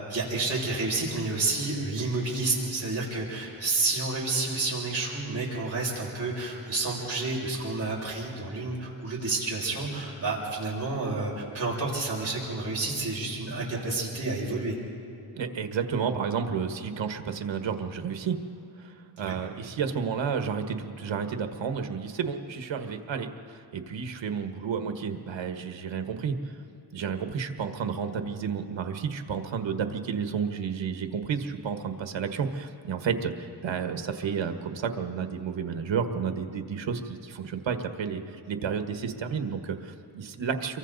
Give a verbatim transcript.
Il y a échec et réussite, mais il y a aussi l'immobilisme. C'est-à-dire que si on réussit ou si on échoue, mais qu'on reste un peu sans bouger de ce qu'on a appris dans l'une ou l'autre des situations, bah, finalement, heu, peu importe si c'est un échec ou une réussite, c'est juste une incapacité à évoluer. E exactement, par exemple, heu, si quand je suis passé manager, donc j'ai réussi, Ouais, heu et si à ce moment-là, j'arrêtais tout, j'arrêtais d'apprendre et je me dis: «C'est bon, j'y suis arrivé, allez» et puis je fais mon boulot à moitié, bah, j'ai j'ai rien compris. J'ai rien compris, je suis pas en train de rentabiliser mon ma réussite, je suis pas en train de d'appliquer les leçons que j'ai j'ai j'ai comprises, je suis pas en train de passer à l'action et en fait, bah, ça fait, heu, comme ça qu'on a des mauvais managers, qu'on a des des des choses qui qui fonctionnent pas et qu'après les les périodes d'essai se terminent donc heu, il s l'action